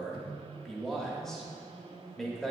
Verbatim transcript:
Be wise. Make thy